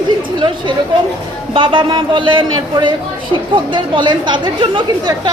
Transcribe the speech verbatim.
ছিল সেরকম বাবা মা বলেন, এরপরে শিক্ষকদের বলেন, তাদের জন্য কিন্তু একটা